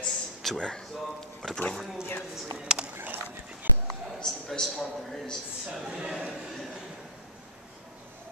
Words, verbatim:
To where? What abroad? Yeah. It's the best part there is.